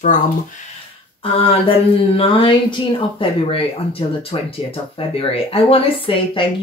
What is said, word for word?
from uh, the nineteenth of February until the twentieth of February. I want to say thank you